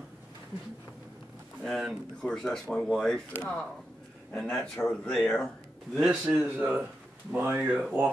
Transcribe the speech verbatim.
Mm-hmm. And of course that's my wife, and, oh. and that's her there. This is uh, my uh, office.